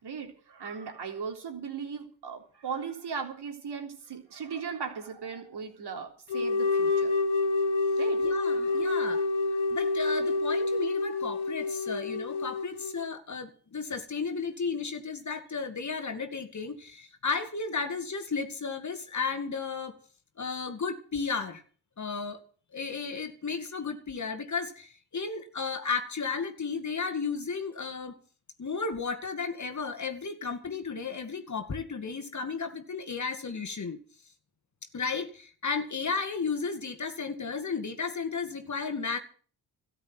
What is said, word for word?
right? And I also believe uh, policy advocacy and ci- citizen participation will uh, save the future, right? Yeah, yeah. But uh, the point you made about corporates, uh, you know, corporates, uh, uh, the sustainability initiatives that uh, they are undertaking, I feel that is just lip service and uh, uh, good P R. Uh, it, it makes for good P R because in uh, actuality, they are using uh, more water than ever. Every company today, every corporate today is coming up with an A I solution, right? And A I uses data centers, and data centers require